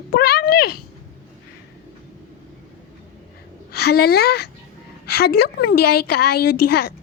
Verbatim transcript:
pulang nih. Halala, hadlok man di ay kaayo diha